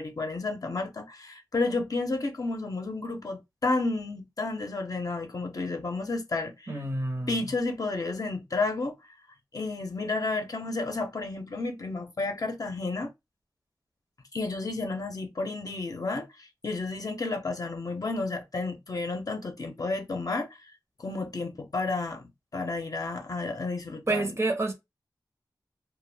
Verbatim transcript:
averiguar en Santa Marta, pero yo pienso que como somos un grupo tan, tan desordenado y como tú dices, vamos a estar Mm, pichos y podridos en trago, es mirar a ver qué vamos a hacer. O sea, por ejemplo, mi prima fue a Cartagena y ellos hicieron así por individual y ellos dicen que la pasaron muy bueno, o sea, ten- tuvieron tanto tiempo de tomar como tiempo para, para ir a, a- a pues es disfrutar. que, o